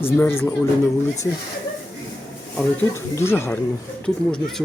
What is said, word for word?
Змерзла Оля на вулиці, але тут дуже гарно. Тут можна в цьому